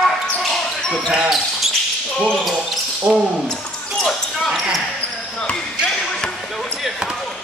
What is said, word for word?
Good pass. Oh.